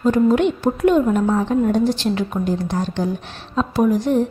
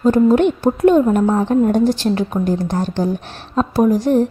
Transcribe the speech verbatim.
ஒரு முறை புட்லூர் வனமாக நடந்து சென்று கொண்டிருந்தார்கள். அப்பொழுது